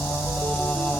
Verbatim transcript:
(no speech)